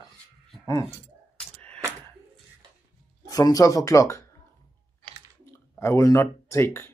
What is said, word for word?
Mm. From twelve o'clock, I will not take